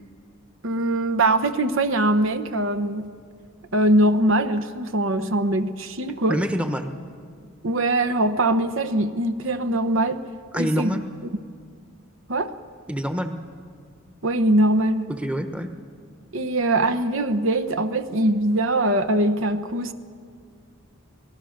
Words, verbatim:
Hum, bah, en fait, une fois, il y a un mec euh, euh, normal, et tout. Enfin, euh, c'est un mec chill, Le quoi. mec est normal. Ouais, genre par message, il est hyper normal. Ah, Et il est c'est. normal? Quoi? Il est normal. Ouais, il est normal. Ok, ouais, ouais. Et euh, arrivé au date, en fait, il vient euh, avec un cous.